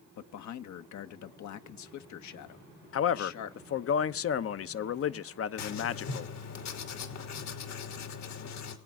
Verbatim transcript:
but behind her darted a black and swifter shadow. However, Sharp. the foregoing ceremonies are religious rather than magical.